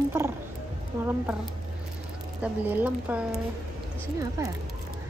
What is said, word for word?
lemper, mau lemper. Kita beli lemper. Di sini apa ya?